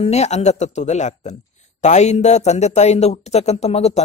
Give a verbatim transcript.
ಅಂಗತತ್ವದಲ್ಲಿ ಆಗ್ತಾನೆ. ತಾಯಿಯಿಂದ ತಂದೆ ತಾಯಿಯಿಂದ ಹುಟ್ಟತಕ್ಕಂಥ ಮಗು